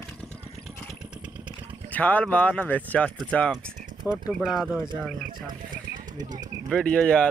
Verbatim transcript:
छाल मारना बेच चास्त चाम से फोटो बना दो यार, वीडियो वीडियो यार